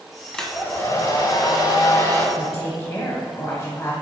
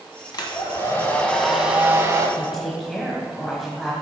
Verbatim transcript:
So take care, or I do have